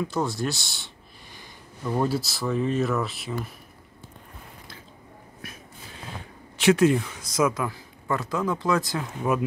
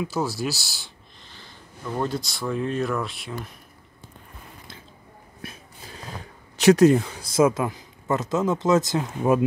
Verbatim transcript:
здесь вводит свою иерархию. четыре сата порта на плате в одном